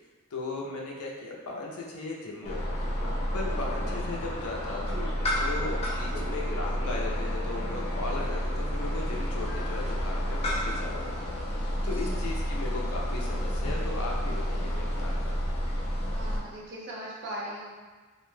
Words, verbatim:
तो मैंने क्या किया पाँच से छह जिम गया। पर पाँच छह से जब जाता तो वो बीच में ग्राहक आ जाते थे तो उनका कॉल आ जाता तो फिर मेरे को जिम छोड़ के जो है दुकान पे वापस आना पड़ता। तो इस चीज़ की मेरे को काफ़ी समस्या है, तो आप ही बताइए मैं क्या करूँ? हाँ, देखिए समझ पा रही हूँ।